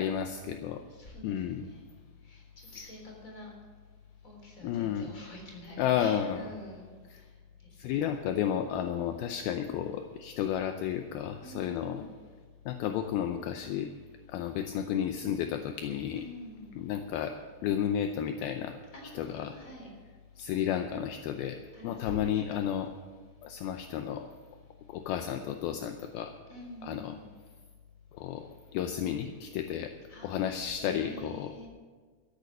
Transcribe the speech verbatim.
ありますけど、うん、ちょっと正確な大きさは全然覚えてない、うん、あ、うん、スリランカでもあの確かにこう人柄というかそういうのをなんか僕も昔あの別の国に住んでた時になんかルームメイトみたいな人がスリランカの人で、もうたまにあのその人のお母さんとお父さんとかあのこう様子見に来ててお話ししたりこう